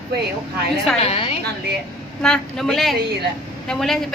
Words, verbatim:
เฟ่เขาขายแล้วนั่นเละนะน้ำมันแรกนั่นมันแรก